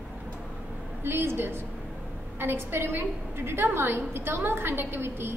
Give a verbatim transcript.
Least disk. An experiment to determine the thermal conductivity